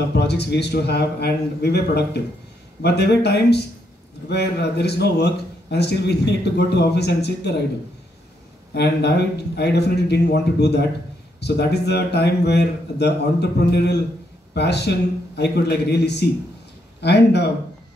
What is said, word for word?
The projects we used to have, and we were productive. But there were times where uh, there is no work and still we need to go to office and sit there idle. And I, I definitely didn't want to do that. So that is the time where the entrepreneurial passion I could like really see. And uh,